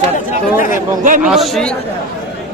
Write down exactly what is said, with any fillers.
এবং আশি।